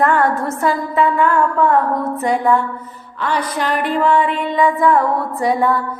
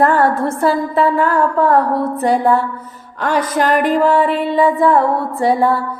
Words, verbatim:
साधू संतना पाहू चला, आषाढी वारीला जाऊ चला.